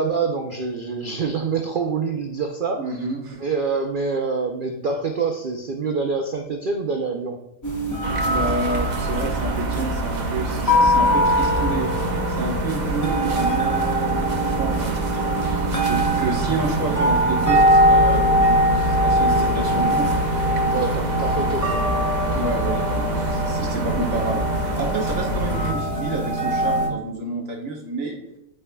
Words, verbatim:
Ça va, donc j'ai j'ai j'ai jamais trop voulu lui dire ça. Mhm. Mais, euh, mais, euh, mais d'après toi, c'est c'est mieux d'aller à Saint-Étienne ou d'aller à Lyon? Bah, c'est vrai, Saint-Étienne, c'est un peu, c'est c'est un peu triste, mais c'est un peu une que si un choix à faire entre les deux, ce serait une situation de ouf. Ouais, t'as fait tout. Ouais, ouais, c'est c'est pas comparable. Après, ça reste quand même une petite ville avec son charme dans une zone montagneuse, mais